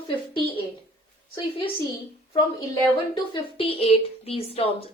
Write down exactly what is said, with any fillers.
fifty-eight. So if you see from eleven to fifty-eight, these terms,